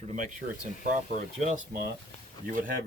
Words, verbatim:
to make sure it's in proper adjustment, you would have